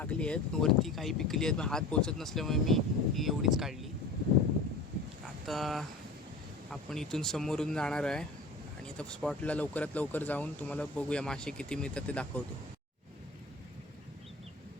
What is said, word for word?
लागली आहेत वरती, काही पिकली आहेत, हात पोचत नसल्यामुळे मी ही एवढीच काढली. आता आपण इथून समोरून जाणार आहे आणि आता स्पॉटला लवकरात लवकर जाऊन तुम्हाला बघूया मासे किती मिळतात ते दाखवतो.